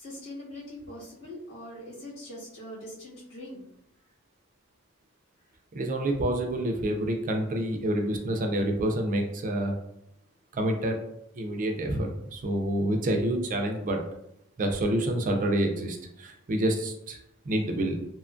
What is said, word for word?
sustainability possible, or is it just a distant dream? It is only possible if every country, every business, and every person makes a committed immediate effort. So it's a huge challenge, but the solutions already exist. We just need the will.